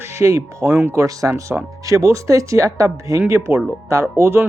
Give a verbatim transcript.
সেই ভয়ঙ্কর স্যামসন। সে বসতে চেয়ারটা ভেঙে পড়লো। তার ওজন